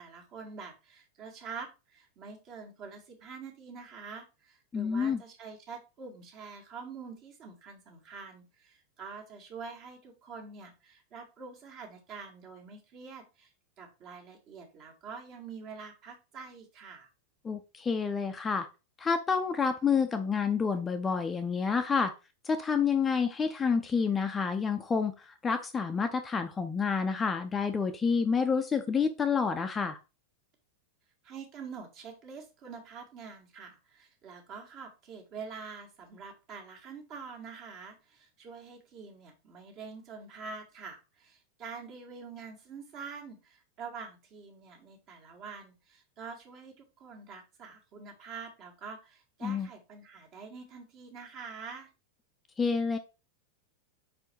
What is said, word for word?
แต่ละคนแบบกระชับไม่เกินคนละสิบห้านาทีนะคะหอืรือว่ามจะใช้แชทกลุ่มแชร์ข้อมูลที่สำคัญสำคัญก็จะช่วยให้ทุกคนเนี่ยรับรู้สถานการณ์โดยไม่เครียดกับรายละเอียดแล้วก็ยังมีเวลาพักใจค่ะ โอเคเลยค่ะถ้าต้องรับมือกับงานด่วนบ่อยๆอย่างเงี้ยค่ะจะทำยังไงให้ทางทีมนะคะยังคงรักษามาตรฐานของงานนะคะได้โดยที่ไม่รู้สึกรีบตลอดอะค่ะให้กำหนดเช็คลิสต์คุณภาพงานค่ะ แล้วก็ขอบเขตเวลาสำหรับแต่ละขั้นตอนนะคะ ช่วยให้ทีมเนี่ยไม่เร่งจนพลาดค่ะ การรีวิวงานสั้นๆระหว่างทีมเนี่ยในแต่ละวันก็ช่วยให้ทุกคนรักษาคุณภาพแล้วก็แก้ไขอืมปัญหาได้ในทันทีนะคะโอเคเลย